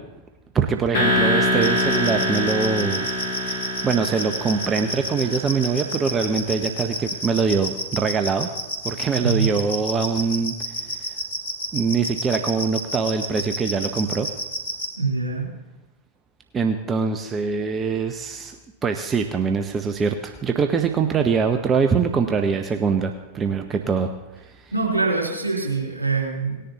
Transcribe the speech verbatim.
Porque, por ejemplo, este celular me lo, bueno, se lo compré entre comillas a mi novia, pero realmente ella casi que me lo dio regalado, porque me lo dio a un, ni siquiera como un octavo del precio que ella lo compró. Ya. Entonces, pues sí, también es eso cierto. Yo creo que si compraría otro iPhone, lo compraría de segunda, primero que todo. No, claro, eso sí, sí. Eh,